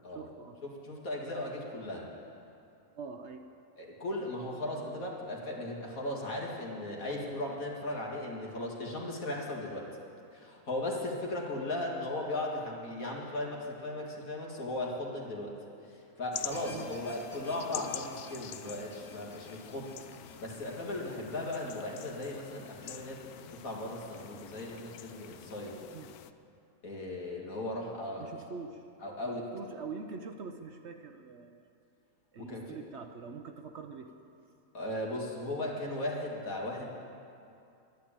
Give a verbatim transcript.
اه شفت شفت اجزاء واكيد كلها. اه ايوه. كل ما هو خلاص انت بقى بتبقى فاهم، خلاص عارف ان اي فيلم رعب ده بتتفرج عليه ان خلاص الجامب سكير هيحصل دلوقتي. هو بس الفكره كلها ان هو بيقعد يعمل كلايماكس كلايماكس كلايماكس وهو هيخضك دلوقتي. فخلاص هو كلها قطع مش كده مش بتخض. بس الافلام اللي بحبها بقى المرعبه زي مثلا الافلام اللي بتطلع بره الصندوق زي فيلم الصايد اللي هو راح ما شفتوش او او او يمكن شفته بس مش فاكر الستوري بتاعته، لو ممكن تفكرني بيه. آه بص هو كان واحد واحد